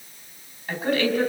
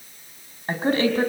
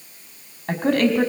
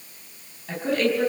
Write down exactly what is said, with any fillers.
A good apron